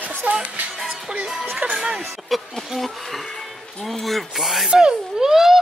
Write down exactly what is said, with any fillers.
It's not, it's pretty, it's kind of nice. Ooh, ooh, we're vibing. So